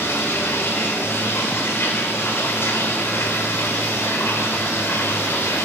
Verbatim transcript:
(no speech)